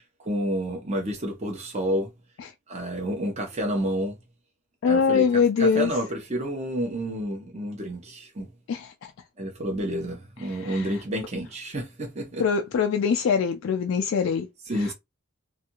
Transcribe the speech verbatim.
com uma vista do pôr do sol, uh, um, um café na mão. Aí eu Ai, falei, meu café não, eu Deus. prefiro um, um, um drink. Um... Aí ele falou, beleza, um, um drink bem quente. Pro- providenciarei, providenciarei. Sim,